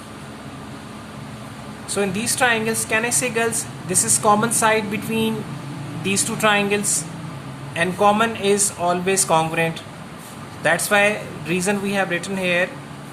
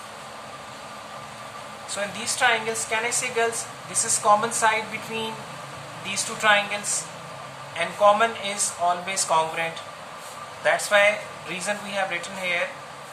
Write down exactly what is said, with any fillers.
So in these triangles, can I say, girls, this is common side between these two triangles, and common is always congruent. That's why reason we have written here